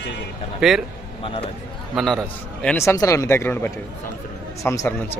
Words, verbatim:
పేరు మనోరాజ్. మనోరాజ్ ఎన్ని సంవత్సరాలు మీ దగ్గర ఉండి బట్టి? సంవత్సరం నుంచి.